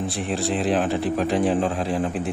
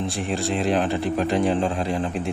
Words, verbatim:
sihir-sihir yang ada di badannya Nur Haryana binti